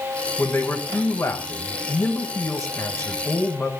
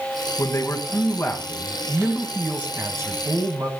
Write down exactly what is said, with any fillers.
When they were through laughing, Nimbleheels answered Old Mother